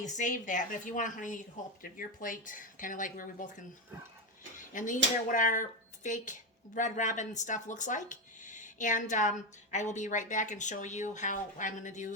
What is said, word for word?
You save that, but if you want a honey, you can hold up your plate, kind of like where we both can. And these are what our fake Red Robin stuff looks like. And um, I will be right back and show you how I'm going to do